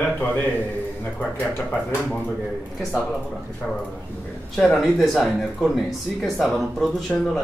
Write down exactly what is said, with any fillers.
in qualche altra parte del mondo che, che stava lavorando. Che stava lavorando. C'erano i designer connessi che stavano producendo la